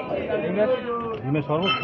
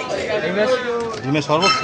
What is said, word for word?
ডিমের সর্বোচ্চ